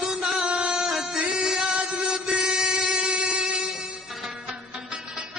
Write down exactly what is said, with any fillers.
(no speech)